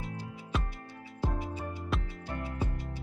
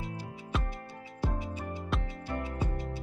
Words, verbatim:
(no speech)